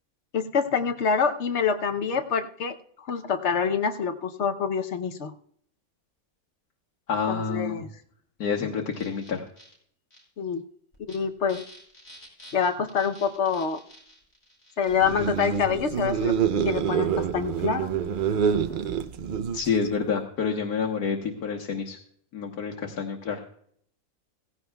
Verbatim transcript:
Es castaño claro y me lo cambié porque justo Carolina se lo puso rubio cenizo. Ah, Entonces, ella siempre te quiere imitar. y, y pues le va a costar un poco, se le va a maltratar el cabello si ahora se lo quiere poner castaño claro. Sí, es verdad, pero yo me enamoré de ti por el cenizo, no por el castaño claro.